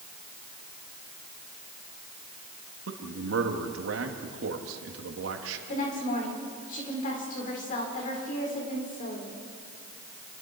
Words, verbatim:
Quickly, the murderer dragged the corpse into the black sh- The next morning, she confessed to herself that her fears had been silly.